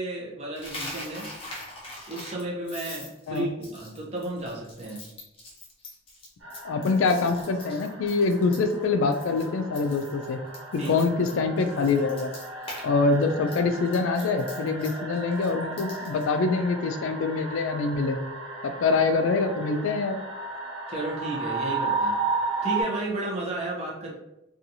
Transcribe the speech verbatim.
वाला जो फंक्शन है उस समय पे मैं फ्री हूँ तो तब हम जा सकते हैं। अपन क्या काम करते हैं ना कि एक दूसरे से पहले बात कर लेते हैं सारे दोस्तों से कि कौन किस टाइम पे खाली रहेगा, और जब सबका डिसीजन आ जाए फिर एक डिसीजन लेंगे और उनको बता भी देंगे कि इस टाइम पे मिले या नहीं मिले। सबका राय अगर रहेगा तो मिलते हैं यार। चलो ठीक है, यही करते हैं। ठीक है भाई, बड़ा मज़ा आया बात कर